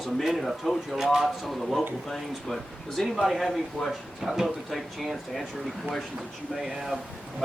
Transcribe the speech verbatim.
A minute, I've told you a lot, some of the local things, but does anybody have any questions? I'd love to take a chance to answer any questions that you may have